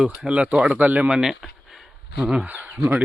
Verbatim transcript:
ಎಲ್ಲ ತೋಟದಲ್ಲೇ ಮನೆ ನೋಡಿ.